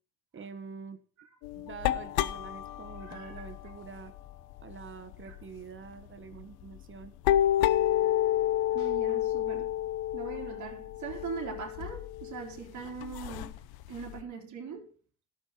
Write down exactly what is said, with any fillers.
Em, dado el personaje es como muy dado a la aventura, a la creatividad, a la imaginación. Ay, ya, súper. Lo voy a anotar. ¿Sabes dónde la pasan? O sea, si está en una, en una página de streaming.